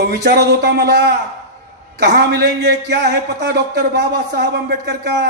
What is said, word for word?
विचारत होता मला कहाँ मिलेंगे क्या है पता डॉक्टर बाबा साहब अम्बेडकर का।